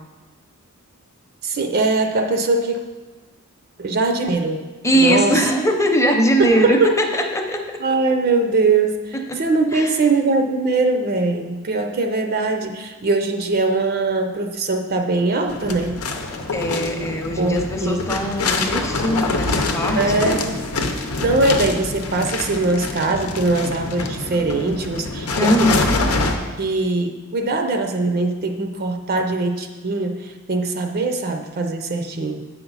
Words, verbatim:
Sim, é a pessoa que. Jardineiro. Isso, Nossa. jardineiro. Ai, meu Deus. Se eu não pensei no jardineiro, velho. Pior que é verdade. E hoje em dia é uma profissão que tá bem alta, né? É, hoje em dia as pessoas estão Porque. investindo nessa parte. É, não, é daí você passa assim umas casas, tem umas árvores diferentes, uns- e as pessoas que cuidar delas ali dentro tem que cortar direitinho, tem que saber, sabe, fazer certinho.